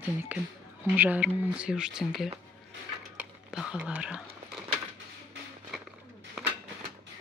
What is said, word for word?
кеткен екен. он жарым он сегіз жүз теңге бағалары.